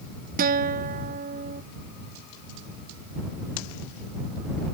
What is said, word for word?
(no speech)